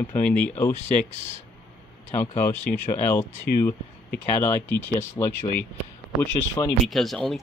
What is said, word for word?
Comparing the oh six Town Car Signature L to the Cadillac D T S Luxury, which is funny because the only